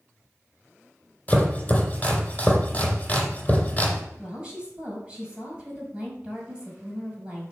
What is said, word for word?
While she spoke, she saw through the blank darkness a glimmer of light.